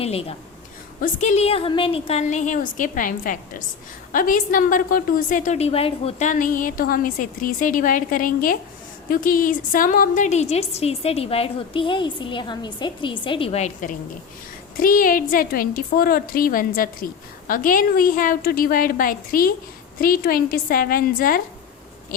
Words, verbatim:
मिलेगा। उसके लिए हमें निकालने हैं उसके प्राइम फैक्टर्स। अब इस नंबर को टू से तो डिवाइड होता नहीं है, तो हम इसे थ्री से डिवाइड करेंगे, क्योंकि सम ऑफ द डिजिट्स थ्री से डिवाइड होती है, इसीलिए हम इसे थ्री से डिवाइड करेंगे। थ्री एट ज़ा ट्वेंटी फोर और थ्री वन ज़ा three. Again we have to divide by three. Three twenty seven ज़र